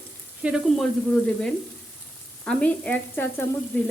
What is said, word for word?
সেরকম মরিচ গুঁড়ো দেবেন। আমি এক চা চামচ দিলাম।